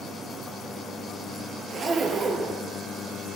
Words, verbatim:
(no speech)